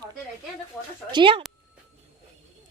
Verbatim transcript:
Chia